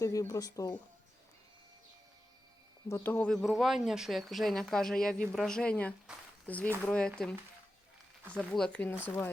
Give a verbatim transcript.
Це вібростол. Бо того вібрування, що як Женя каже, я вібра Женя з віброетим. Забула, як він називає.